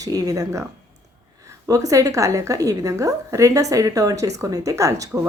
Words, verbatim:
ఈ విధంగా ఒక సైడ్ కాలాక ఈ విధంగా రెండో సైడ్ టర్న్ చేసుకొని అయితే కాల్చుకోవాలి.